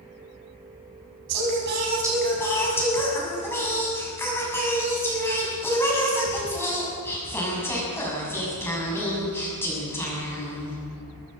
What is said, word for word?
Santa Claus is coming to town.